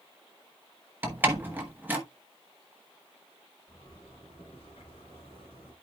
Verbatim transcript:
(no speech)